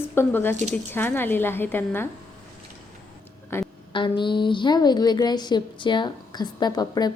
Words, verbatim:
पण बघा किती छान आलेला आहे त्यांना। आणि ह्या वेगवेगळ्या शेपच्या खस्ता पापड्या